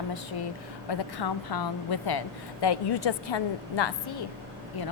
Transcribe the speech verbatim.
chemistry or the compound within that you just cannot see.